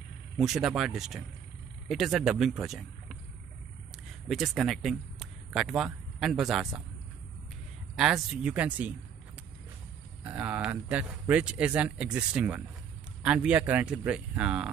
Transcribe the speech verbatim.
Murshidabad district. It is a doubling project which is connecting Katwa and Bazarsa. As you can see, uh, that bridge is an existing one, and we are currently uh,